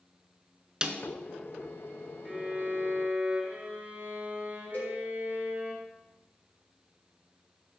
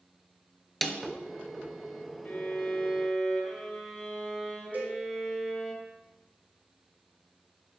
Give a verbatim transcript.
(no speech)